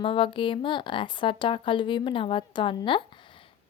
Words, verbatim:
වගේම ඇස් වටා කළු වීම නවත්වන්න